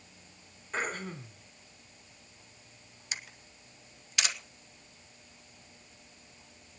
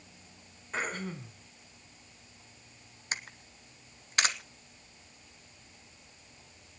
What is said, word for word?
(no speech)